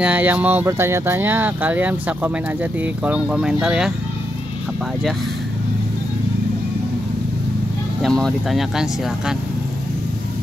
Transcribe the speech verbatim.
Yang mau bertanya-tanya, kalian bisa komen aja di kolom komentar ya, apa aja yang mau ditanyakan silakan.